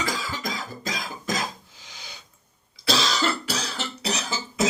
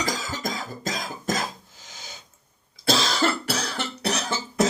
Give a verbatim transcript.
(no speech)